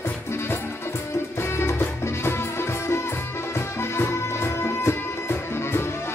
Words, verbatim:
(no speech)